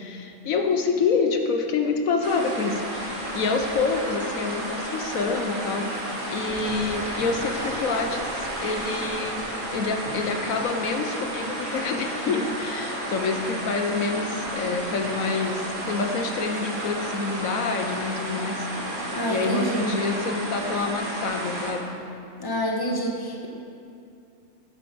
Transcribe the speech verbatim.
E eu consegui, tipo, eu fiquei muito passada com isso. E aos poucos, assim, uma construção e tal. E, e eu sinto que o Pilates, ele, ele, ele acaba menos comigo do que a academia. Talvez que faz menos, é, faz mais, tem bastante treino de flexibilidade e tudo mais. Ah, e aí, hoje em dia, você tá tão amassada, sabe? Ah, entendi.